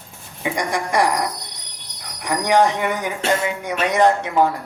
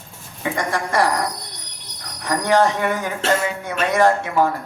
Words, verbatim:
சன்னியாசிகளும் இருக்க வேண்டிய வைராக்கியமானது.